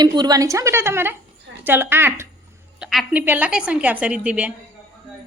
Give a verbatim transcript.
પૂરવાની છે બેટા તમારે? ચલો આઠ. તો આઠની પહેલાં કઈ સંખ્યા આવશે રિદ્ધિબેન?